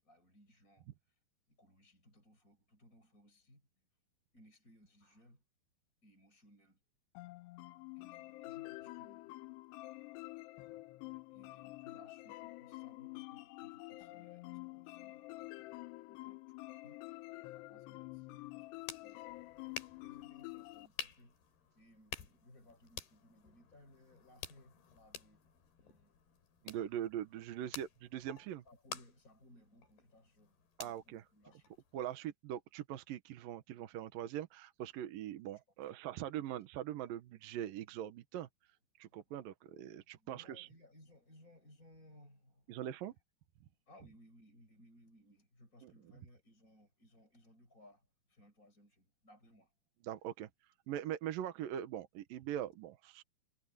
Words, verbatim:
la religion, l'écologie, tout en offrant, tout en offrant aussi une expérience visuelle et émotionnelle. Et De, de, de, de, du, deuxième, du deuxième film. Ah, ok. Pour, pour la suite, donc tu penses qu'ils qu'ils vont, qu'ils vont faire un troisième parce que et, bon, euh, ça, ça demande, ça demande un budget exorbitant. Tu comprends? Donc, euh, tu penses que ils ont, ils ont, ils ont, ils ont les fonds? Ah oui, oui, oui, oui, oui, oui, oui, oui. Je pense que vraiment ils ont, ils ont, ils ont de quoi faire un troisième film, d'après moi. Ok. Mais, mais, mais je vois que euh, bon, Hébert, bon.